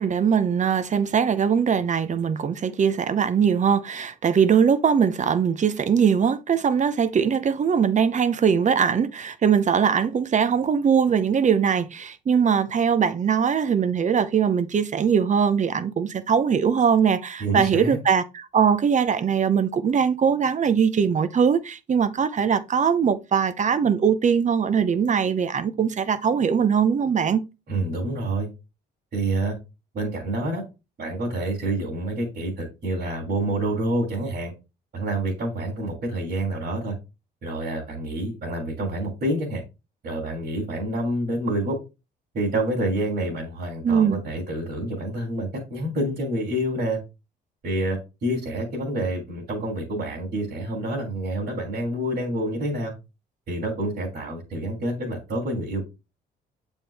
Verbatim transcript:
Để mình, ờ, xem xét lại cái vấn đề này rồi mình cũng sẽ chia sẻ với ảnh nhiều hơn. Tại vì đôi lúc á, mình sợ mình chia sẻ nhiều á, cái xong nó sẽ chuyển theo cái hướng là mình đang than phiền với ảnh, thì mình sợ là ảnh cũng sẽ hông có vui về những cái điều này. Nhưng mà theo bạn nói á, thì mình hiểu là khi mà mình chia sẻ nhiều hơn thì ảnh cũng sẽ thấu hiểu hơn nè, Chính và hiểu được xác. là, ờ, cái giai đoạn này là mình cũng đang cố gắng là duy trì mọi thứ, nhưng mà có thể là có một vài cái mình ưu tiên hơn ở thời điểm này vì ảnh cũng sẽ là thấu hiểu mình hơn, đúng hông bạn? Ừm, đúng rồi. Thì, à, bên cạnh đó đó, bạn có thể sử dụng mấy cái kỹ thuật như là Pomodoro chẳng hạn. Bạn làm việc trong khoảng từ một cái thời gian nào đó thôi, rồi, à, bạn nghỉ, bạn làm việc trong khoảng một tiếng chẳng hạn, rồi bạn nghỉ khoảng năm đến mười phút. Thì trong cái thời gian này bạn hoàn toàn Ừm. có thể tự thưởng cho bản thân bằng cách nhắn tin cho người yêu nè, thì, ờ, chia sẻ cái vấn đề, ừm, trong công việc của bạn, chia sẻ hôm đó là ngày hôm đó bạn đang vui, đang buồn như thế nào, thì nó cũng sẽ tạo sự gắn kết rất là tốt với người yêu.